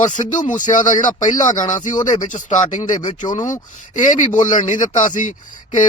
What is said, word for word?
ਔਰ ਸਿੱਧੂ ਮੂਸੇਵਾਲਾ ਦਾ ਜਿਹੜਾ ਪਹਿਲਾ ਗਾਣਾ ਸੀ ਉਹਦੇ ਵਿੱਚ ਸਟਾਰਟਿੰਗ ਦੇ ਵਿੱਚ ਉਹਨੂੰ ਇਹ ਵੀ ਬੋਲਣ ਨਹੀਂ ਦਿੱਤਾ ਸੀ ਕਿ